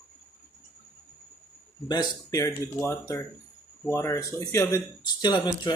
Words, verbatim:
best paired with water. Water. So if you haven't still haven't tried